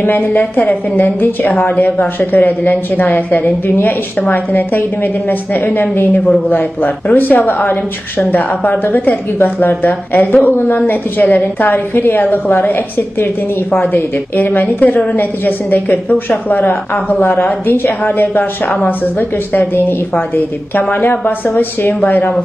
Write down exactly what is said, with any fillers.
Ermənilər tərəfindən dinc əhaliyə qarşı törədilən cinayətlərin dünya ictimaiyyətinə təqdim edilməsinə önəmliyini vurğulayıblar. Rusiyalı alim çıxışında apardığı tədqiqatlarda əldə olunan nəticələrin tarixi reallıqları əks etdirdiyini ifadə edib. Erməni terroru nəticəsində körpə uşaqlara, ahıllara, dinc əhaliyə qarşı amansızlıq göstərdiyini ifadə edib. Kəmalə Abbasova, Hüseyin Bayramov.